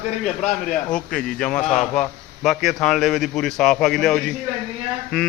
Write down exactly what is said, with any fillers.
ਕਰੀ ਭਰਾ ਮੇਰੇ ਓਕੇ ਜੀ ਜਮਾ ਸਾਫ ਆ ਬਾਕੀ ਥਾਣ ਲੈਵੇ ਦੀ ਪੂਰੀ ਸਾਫ ਆ ਗਈ ਲਿਆਓ ਜੀ ਹੂੰ